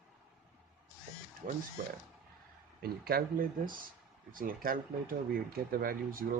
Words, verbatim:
one square. When you calculate this using a calculator, we will get the value zero